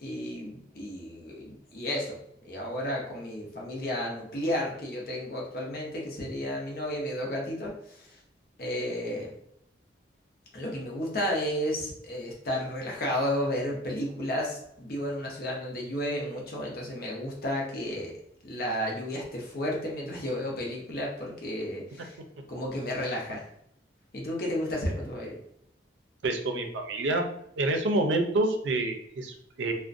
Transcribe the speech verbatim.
y, y, y eso. Y ahora con mi familia nuclear que yo tengo actualmente, que sería mi novia y mis dos gatitos, eh, lo que me gusta es eh, estar relajado, ver películas. Vivo en una ciudad donde llueve mucho, entonces me gusta que la lluvia esté fuerte mientras yo veo películas porque como que me relaja. ¿Y tú qué te gusta hacer con tu familia? Pues con mi familia, en estos momentos eh, es, eh,